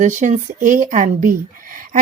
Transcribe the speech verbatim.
positions A and B.